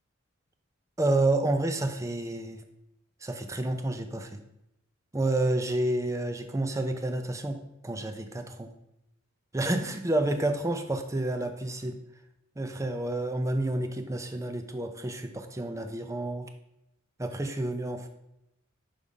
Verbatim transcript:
Euh, en vrai, ça fait, ça fait très longtemps que j'ai pas fait. Ouais, j'ai, euh, j'ai commencé avec la natation quand j'avais quatre ans. J'avais quatre ans, je partais à la piscine. Mes frères, ouais, on m'a mis en équipe nationale et tout. Après, je suis parti en aviron. Après, je suis venu en...